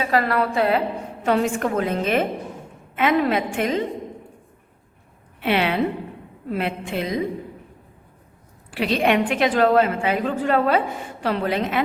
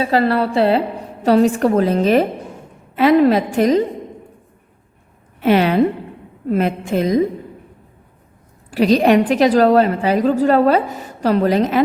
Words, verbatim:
करना होता है तो हम इसको बोलेंगे एन मेथिल एन मेथिल, क्योंकि एन से क्या जुड़ा हुआ है, मिथाइल ग्रुप जुड़ा हुआ है, तो हम बोलेंगे एन